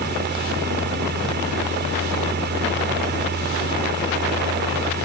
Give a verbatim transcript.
(no speech)